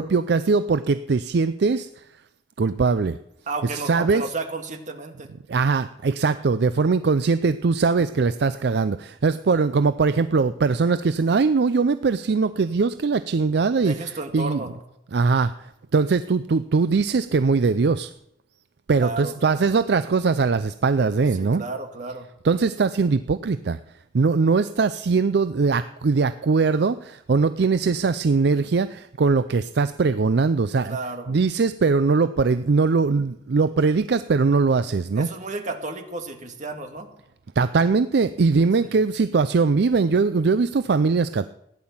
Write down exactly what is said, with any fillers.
propio castigo porque te sientes culpable. Aunque no, ¿sabes? No sea conscientemente. Ajá, exacto. De forma inconsciente tú sabes que la estás cagando. Es por, como por ejemplo, personas que dicen, ay no, yo me persino, que Dios, que la chingada. Y, y, ajá. Entonces tú, tú, tú dices que muy de Dios. Pero claro, tú, tú haces otras cosas a las espaldas de él, sí, ¿no? Claro, claro. Entonces estás siendo hipócrita. No, no estás siendo de, de acuerdo o no tienes esa sinergia con lo que estás pregonando. O sea, claro, dices pero no lo, pre, no lo, lo predicas pero no lo haces, ¿no? Eso es muy de católicos y cristianos, ¿no? Totalmente. Y dime qué situación viven. Yo, yo he visto familias